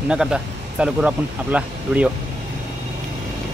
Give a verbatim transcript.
न करता चालू करू आपण आपला व्हिडिओ।